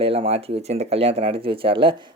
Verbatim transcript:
எல்லாம் மாற்றி வச்சு இந்த கல்யாணத்தை நடத்தி வச்சார்ல